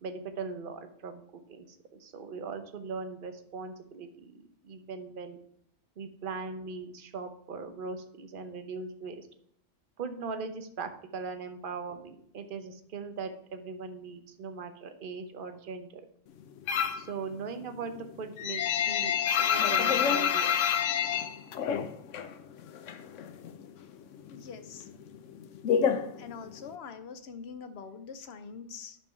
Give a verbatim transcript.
benefit a lot from cooking skills. So we also learn responsibility even when we plan meals, shop for groceries, and reduce waste. Food knowledge is practical and empowering. It is a skill that everyone needs, no matter age or gender. So knowing about the food makes me more Yes. देखा. And also, I was thinking about the science